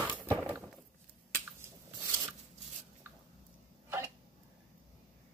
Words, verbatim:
(no speech)